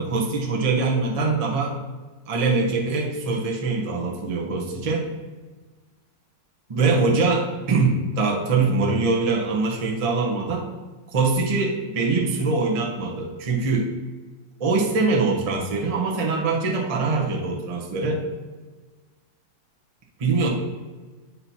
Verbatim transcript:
Kostić Hoca gelmeden daha alelacele sözleşme imzalatılıyor Kostic'e. Ve hoca da tabii Mourinho ile anlaşma imzalanmadan Kostic'i belli bir süre oynatmadı. Çünkü o istemedi o transferi ama Fenerbahçe'de para harcadı o transfere. Bilmiyorum.